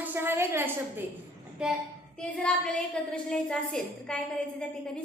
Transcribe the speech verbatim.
भाषा हा वेगळा शब्द आहे. त्या ते जर आपल्याला एकत्र लिहायचं असेल तर काय करायचं, त्या ठिकाणी